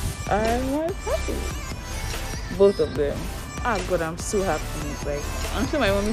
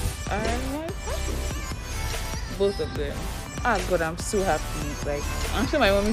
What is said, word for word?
I was happy. Both of them. Ah God, I'm so happy. Like, I'm sure my mom